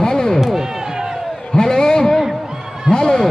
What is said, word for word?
hello hello hello